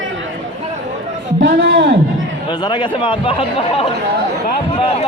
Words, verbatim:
যারা গেছে